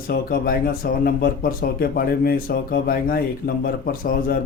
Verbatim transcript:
सौ कब आएगा, सौ नंबर पर सौ के पाड़े में सौ कब आएगा, एक नंबर पर सौ हज़ार